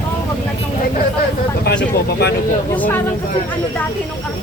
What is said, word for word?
Oo, wag na itong ganyan. Paano po? Paano po? Yung parang kasi ano dati nung